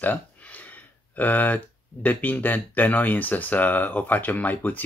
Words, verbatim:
depinde de noi însă să o facem mai puțin.